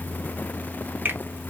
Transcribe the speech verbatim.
(no speech)